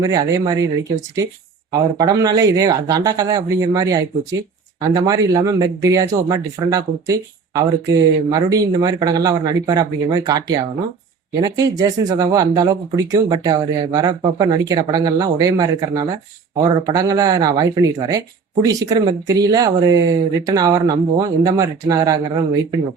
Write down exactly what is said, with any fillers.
மாதிரி அதே மாதிரி நடிக்க வச்சுட்டு அவர் படம்னாலே இதே அதாண்டா கதை அப்படிங்கிற மாதிரி ஆயிப்போச்சு. அந்த மாதிரி இல்லாமல் மெக்திரியாச்சும் ஒரு மாதிரி டிஃப்ரெண்டாக கொடுத்து அவருக்கு மறுபடியும் இந்த மாதிரி படங்கள்லாம் அவர் நடிப்பார் அப்படிங்கிற மாதிரி காட்டி ஆகணும். எனக்கு ஜேசன் சதாவோ அந்த அளவுக்கு பிடிக்கும். பட் அவர் வரப்பப்ப நடிக்கிற படங்கள்லாம் ஒரே மாதிரி இருக்கிறனால அவரோட படங்களை நான் அவாய்ட் பண்ணிட்டு வரேன். கூடிய சீக்கிரம் மெக்திரியில அவர் ரிட்டர்ன் ஆவார் நம்புவோம். எந்த மாதிரி ரிட்டர்ன் ஆகிறாங்கிறத வெயிட் பண்ணி